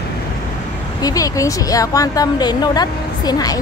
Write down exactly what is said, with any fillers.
Quý vị quý anh chị quan tâm đến lô đất, xin hãy